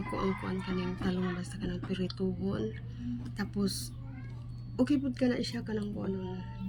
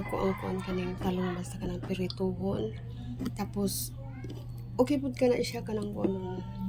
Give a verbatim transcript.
kuan kaning talong basta kanang pirituhon. Tapos okay pud kana siya kanang kuan